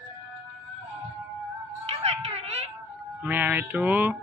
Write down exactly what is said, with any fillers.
Meow itu